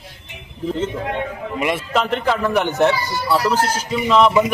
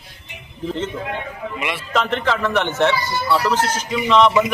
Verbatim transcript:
मला तांत्रिक कारणाने झाले साहेब, ऑटोमेटिक सिस्टीम बंद